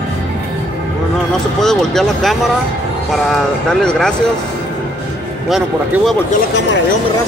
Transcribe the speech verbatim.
No, no se puede voltear la cámara para darles gracias. Bueno, por aquí voy a voltear la cámara yo, mi raza.